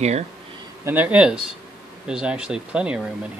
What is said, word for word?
here, and there is. There's actually plenty of room in here.